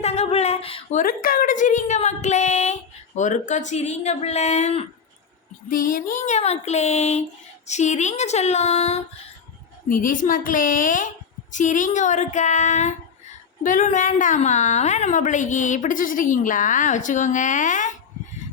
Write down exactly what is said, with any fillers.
தங்க பிள்ளை ஒருக்கா கூட சிரிங்க மக்களே, ஒருக்கா சிரிங்க பிள்ளை, தெரியுங்க மக்களே, சிரிங்க சொல்லும் நிதிஷ் மக்களே, சிரிங்க ஒருக்கா. பெலூன் வேண்டாமா? வேணாமா பிள்ளைக்கு? பிடிச்சி வச்சுருக்கீங்களா? வச்சுக்கோங்க.